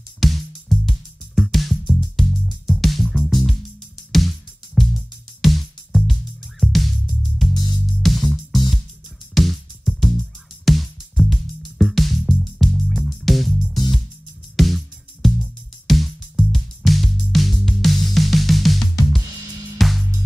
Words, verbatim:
(no speech)